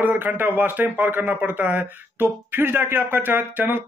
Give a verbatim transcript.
घंटा watch time पार करना पड़ता है, तो फिर जाके आपका चैनल